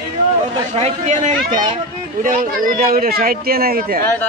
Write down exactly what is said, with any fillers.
Udah side dia na kita. Udah udah udah side dia na kita.